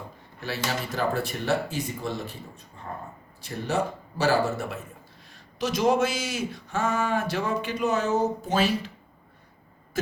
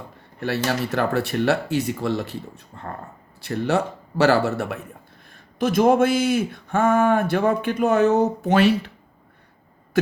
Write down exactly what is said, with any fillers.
એટલે અહીંયા મિત્ર આપણે છેલ્લા ઇઝ ઇક્વલ લખી દઉં છું. હા, છેલ્લા બરાબર દબાઈ દો. તો જો ભાઈ હા જવાબ કેટલો આવ્યો? પોઈન્ટ